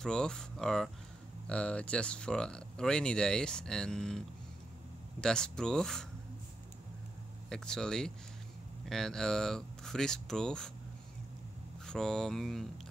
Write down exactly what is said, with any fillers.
roof or uh, just for rainy days and dust proof actually, and uh, freeze proof from